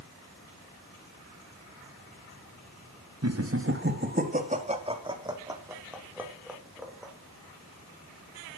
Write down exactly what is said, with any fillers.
(no speech)